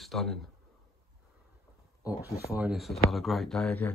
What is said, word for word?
Stunning. Oxford Finest has had a great day again.